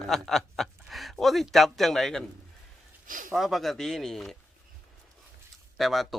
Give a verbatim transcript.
โอ้ที่จับจังไหนกันเพราะปกตินี่แต่ว่าตัว